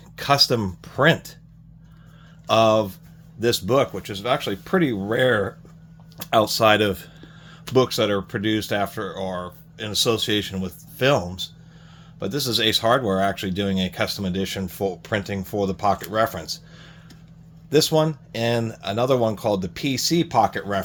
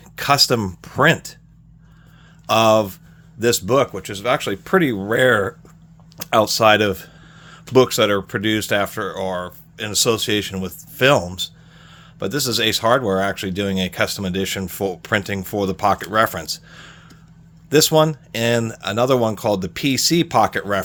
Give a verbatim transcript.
custom print of this book, which is actually pretty rare outside of books that are produced after or in association with films. But this is Ace Hardware actually doing a custom edition for printing for the Pocket Reference. This one and another one called the P C Pocket Reference